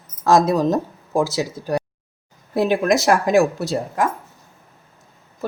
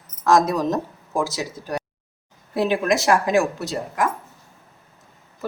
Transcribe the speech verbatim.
ആദ്യം ഒന്ന് പൊടിച്ചെടുത്തിട്ട് വരാം. ഇതിൻ്റെ കൂടെ ശകലം ഉപ്പ് ചേർക്കാം.